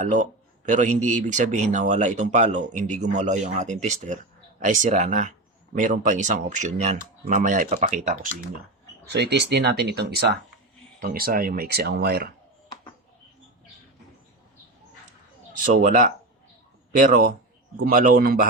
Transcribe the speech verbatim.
palo. Pero hindi ibig sabihin na wala itong palo, hindi gumalaw yung ating tester, ay sira na. Mayroon pang isang option yan. Mamaya ipapakita ko sa inyo. So i-test din natin itong isa. Itong isa, yung maiksi ang wire. So wala. Pero gumalaw ng bahagi.